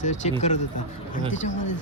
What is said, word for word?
check करत होता आणि त्याच्यामध्ये